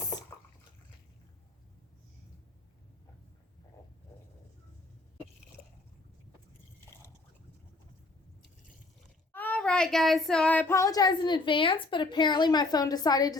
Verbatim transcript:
Alright guys, so I apologize in advance, but apparently my phone decided to